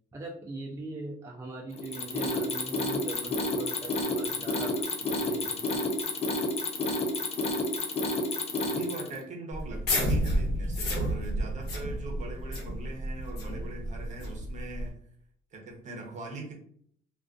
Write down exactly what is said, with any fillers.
अच्छा, ये भी हमारी जो इंडियन आर्मी है वो डबल डबल का इस्तेमाल ज़्यादा करती है नहीं, वो अटैकिंग डॉग लगता नहीं है देखने से। और ज्यादातर जो बड़े बड़े बंगले हैं और बड़े बड़े घर हैं उसमें क्या कहते हैं, रखवाली के